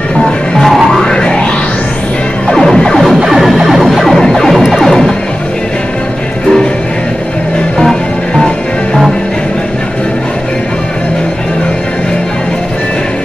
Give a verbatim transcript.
(no speech)